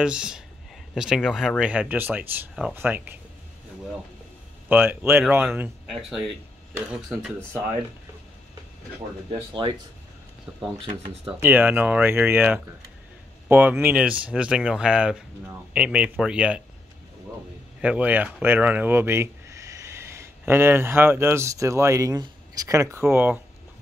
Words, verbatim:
This thing don't have really have just lights, I don't think. It will. But later yeah, on... Actually, it hooks into the side for the dish lights, the functions and stuff. Yeah, I know, right here, yeah. Okay. Well, I mean is, this thing don't have... No. Ain't made for it yet. It will be. It will, yeah. Later on it will be. And then how it does the lighting, it's kind of cool.